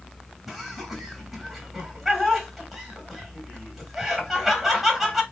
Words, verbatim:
(no speech)